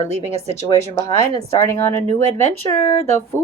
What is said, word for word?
leaving a situation behind and starting on a new adventure. The Fool